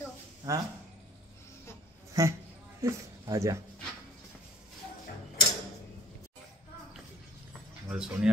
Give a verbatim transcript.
हाँ आजा सोनिया